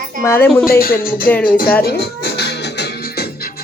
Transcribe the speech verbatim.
మాదే ముందు అయిపోయింది ముగ్గేయడం ఈసారి.